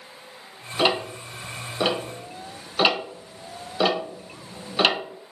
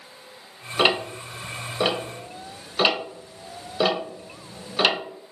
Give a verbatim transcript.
(no speech)